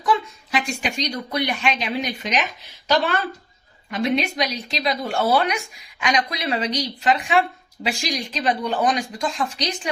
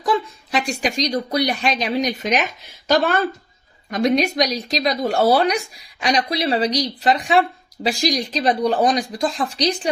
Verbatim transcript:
هتستفيدوا بكل حاجه من الفراخ. طبعا بالنسبه للكبد والقوانص، انا كل ما بجيب فرخه بشيل الكبد والقوانص بتوعها في كيس.